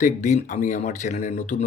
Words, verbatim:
প্রত্যেক দিন আমি আমার চ্যানেলে নতুন